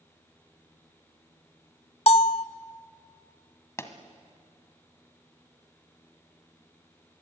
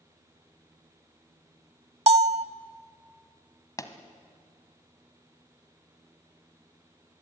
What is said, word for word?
(no speech)